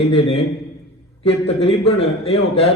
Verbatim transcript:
ਕਹਿੰਦੇ ਨੇ ਕਿ ਤਕਰੀਬਨ ਇਹੋ ਕਹਿ